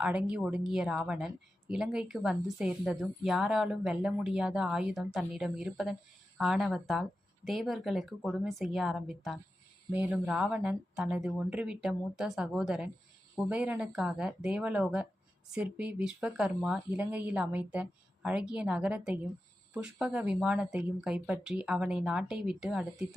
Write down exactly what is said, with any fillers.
அடங்கி ஒடுங்கிய ராவணன் இலங்கைக்கு வந்து சேர்ந்ததும் யாராலும் வெல்ல முடியாத ஆயுதம் தன்னிடம் இருப்பதன் ஆணவத்தால் தேவர்களுக்கு கொடுமை செய்ய ஆரம்பித்தான். மேலும் ராவணன் தனது ஒன்றுவிட்ட மூத்த சகோதரன் குபேரனுக்காக தேவலோக சிற்பி விஸ்வகர்மா இலங்கையில் அமைத்த அழகிய நகரத்தையும் புஷ்பக விமானத்தையும் கைப்பற்றி அவனை நாட்டை விட்டு அடர்த்தி